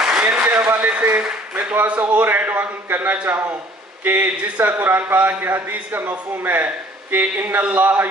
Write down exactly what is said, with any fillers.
दीन के हवाले से मैं थोड़ा सा और ऐड ऑन करना चाहूँ कि जिस तरह कुरान पाक की हदीस का मफ़हूम है कि इन्नल्लाह